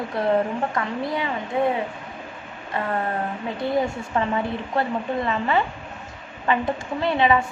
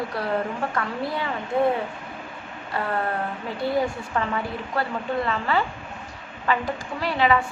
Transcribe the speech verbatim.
ரொம்ப கம்மியாக வந்து மெட்டீரியல்ஸ் யூஸ் பண்ண மாதிரி இருக்கும். அது மட்டும் இல்லாமல் பண்ணுறதுக்குமே என்னடா